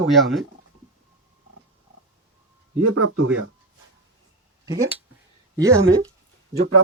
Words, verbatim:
हो गया हमें, ये प्राप्त हो गया। ठीक है, ये हमें जो प्राप्त